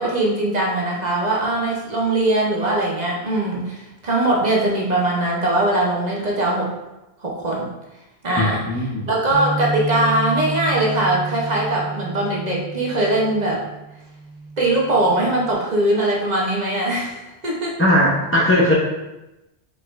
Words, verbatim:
ทีมจริงจังนะคะว่าเอาในโรงเรียนหรือว่าอะไรเงี้ยอืมทั้งหมดเนี่ยจะมีประมาณนั้นแต่ว่าเวลาลงเล่นก็จะหกหกคนอ่าแล้วก็กติกาง่ายๆเลยค่ะคล้ายๆกับเหมือนตอนเด็กๆที่เคยเล่นแบบตีลูกโป่งไม่ให้มันตกพื้นอะไรประมาณนี้ไหมอ่ะอ่าอ่ะคือคือ